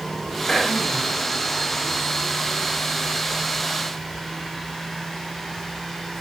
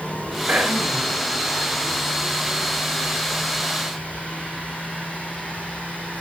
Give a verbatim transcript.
(no speech)